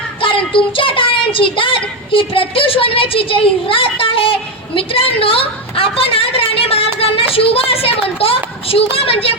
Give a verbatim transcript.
कारण तुमच्या टाळ्यांची दाद ही प्रत्युष वनवेची जाहिरात आहे. मित्रांनो, आपण आज राणे महाराजांना शिवबा असे म्हणतो. शिवबा म्हणजे